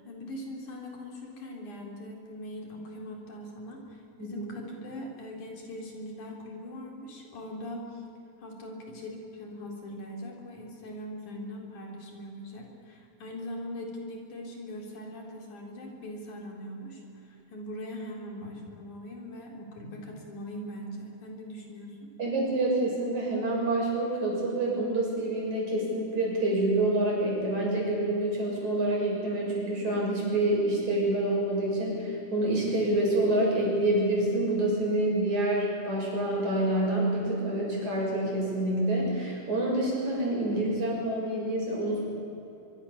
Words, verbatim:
Bir de şimdi seninle konuşurken geldi bir mail, okuyayım hatta sana. Bizim Katü'de e, Genç Girişimciler Kulübü varmış. Orada haftalık içerik planı hazırlayacak ve Instagram üzerinden paylaşım yapacak. Aynı zamanda etkinlikler için görseller tasarlayacak birisi aranıyormuş. Yani buraya hemen başvurmalıyım ve o kulübe katılmalıyım bence. Sen ne düşünüyorsun? Evet evet kesinlikle hemen başvur, katıl ve bunu da C V'ne kesinlikle tecrübe olarak ekle. Bence gönüllü çalışma olarak ekleme çünkü şu an hiçbir iş tecrüben olmadığı için bunu iş tecrübesi olarak ekleyebilirsin. Bu da seni diğer başvuran adaylardan bir tık öne çıkartır kesinlikle. Onun dışında hani İngilizcem falan iyi değilse onu